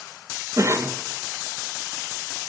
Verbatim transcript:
(no speech)